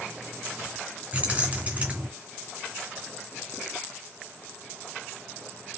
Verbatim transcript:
(no speech)